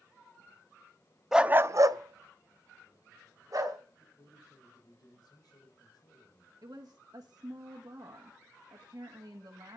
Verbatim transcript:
It was a small dog. Apparently in the last